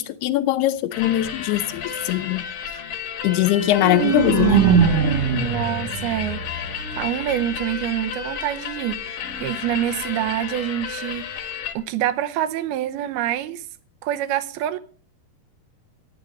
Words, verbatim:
e no Pão de Açúcar no mesmo dia, se possível. E dizem que é maravilhoso, né? Nossa, é. Falam mesmo, também tenho muita vontade de ir. Porque aqui na minha cidade a gente. O que dá pra fazer mesmo é mais coisa gastronômica.